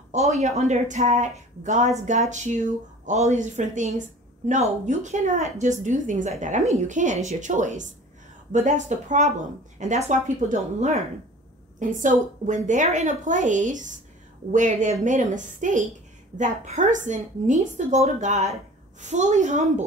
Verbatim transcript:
oh, you're under attack, God's got you, all these different things. No, you cannot just do things like that. I mean, you can, it's your choice. But that's the problem. And that's why people don't learn. And so when they're in a place where they've made a mistake, that person needs to go to God fully humble.